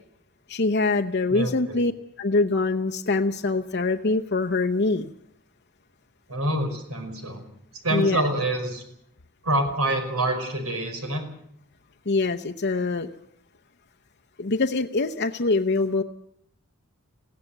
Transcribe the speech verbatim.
She had uh, Oh, recently undergone stem cell therapy for her knee. oh, stem cell. Stem Yeah, cell is pro- quite large today, isn't it? yes, it's a because it is actually available